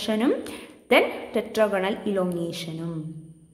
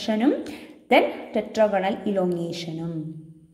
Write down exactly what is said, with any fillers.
then tetragonal elongation.